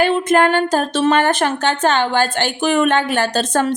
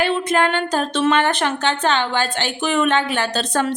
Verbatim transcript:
उठल्यानंतर तुम्हाला शंखाचा आवाज ऐकू येऊ लागला तर समजा